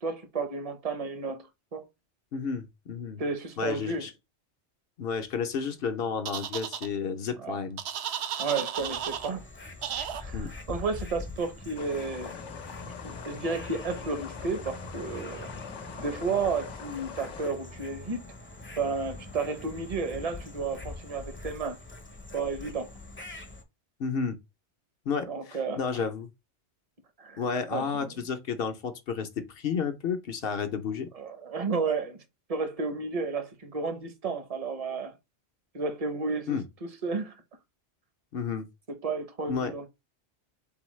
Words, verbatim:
toi, tu pars d'une montagne à une autre. Tu vois. Mhm, mhm. T'es Ouais, je, je- suspendu. ouais, je connaissais juste le nom en anglais, c'est euh, Ah, Zipline. ouais, je connaissais pas. Hmm. En vrai, c'est un sport qui est, je dirais, qui est un peu risqué parce que des fois, si tu as peur ou tu hésites, ben, tu t'arrêtes au milieu et là, tu dois continuer avec tes mains. C'est pas évident. Mhm. Ouais, Donc, euh, non, j'avoue. Ouais, ah, tu veux dire que dans le fond, tu peux rester pris un peu, puis ça arrête de bouger? euh, ouais, tu peux rester au milieu et là, c'est une grande distance. Alors, euh, tu dois te débrouiller juste Hmm. tout seul. Mhm. C'est pas trop Ouais. évident.